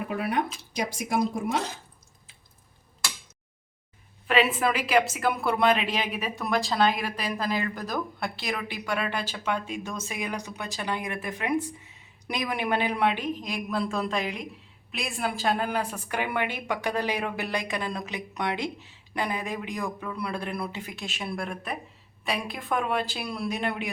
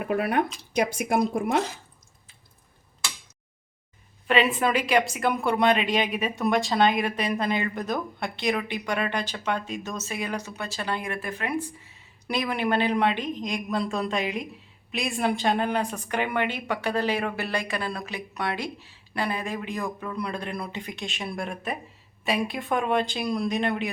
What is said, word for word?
ಮಾಡ್ಕೊಳ್ಳೋಣ capsicum Kurma. Friends ನೋಡಿ, capsicum Kurma ರೆಡಿಯಾಗಿದೆ. ತುಂಬ ಚೆನ್ನಾಗಿರುತ್ತೆ ಅಂತಲೇ ಹೇಳ್ಬೋದು. ಅಕ್ಕಿ ರೊಟ್ಟಿ, ಪರೋಟ, ಚಪಾತಿ, ದೋಸೆಗೆಲ್ಲ ತುಂಬ ಚೆನ್ನಾಗಿರುತ್ತೆ. ಫ್ರೆಂಡ್ಸ್, ನೀವು ನಿಮ್ಮ ಮನೇಲಿ ಮಾಡಿ ಹೇಗೆ ಬಂತು ಅಂತ ಹೇಳಿ. ಪ್ಲೀಸ್ ನಮ್ಮ ಚಾನಲ್ನ ಸಬ್ಸ್ಕ್ರೈಬ್ ಮಾಡಿ, ಪಕ್ಕದಲ್ಲೇ ಇರೋ ಬೆಲ್ಲೈಕನನ್ನು ಕ್ಲಿಕ್ ಮಾಡಿ. ನಾನು ಅದೇ ವಿಡಿಯೋ ಅಪ್ಲೋಡ್ ಮಾಡಿದ್ರೆ ನೋಟಿಫಿಕೇಷನ್ ಬರುತ್ತೆ. Thank you for watching. ಮುಂದಿನ ವಿಡಿಯೋ